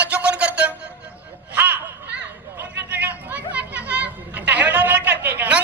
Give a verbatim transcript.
राज्य कोण करतं? हा कोण करतं का? आता एवढा वेळ करते का?